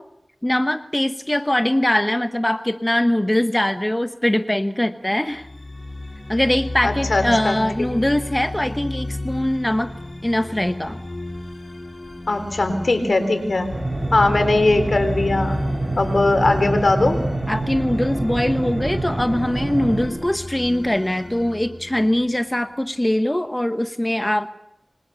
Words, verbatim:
नमक टेस्ट के अकॉर्डिंग डालना है, मतलब आप कितना नूडल्स डाल रहे हो उस पर डिपेंड करता है। अगर एक पैकेट अच्छा, अच्छा, नूडल्स है तो आई थिंक एक स्पून नमक इनफ रहेगा। अच्छा ठीक है ठीक है। हाँ मैंने ये कर दिया। अब आगे बता दो। आपके नूडल्स बॉईल हो गए तो अब हमें नूडल्स को स्ट्रेन करना है। तो एक छन्नी जैसा आप कुछ ले लो और उसमें आप